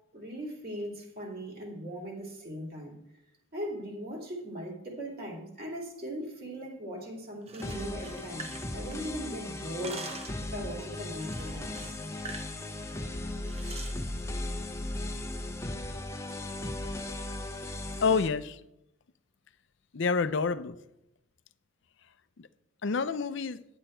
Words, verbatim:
really feels funny and warm at the same time. I have rewatched it multiple times and I still feel like watching something new every time. I don't even get bored if I watch it multiple times. Oh, yes, they are adorable. Another movie is